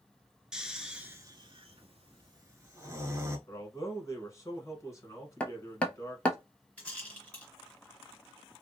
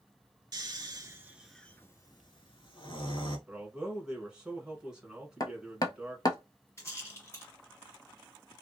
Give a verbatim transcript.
But although they were so helpless and all together in the dark,